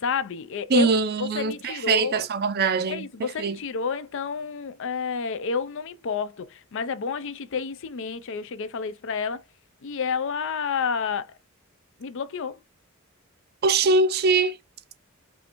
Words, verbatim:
sabe? É, Eu, você Sim, me perfeita a tirou. sua É abordagem. isso, você me Perfeito. tirou, então é, eu não me importo. Mas é bom a gente ter isso em mente. Aí eu cheguei e falei isso pra ela e ela me bloqueou. Oxente,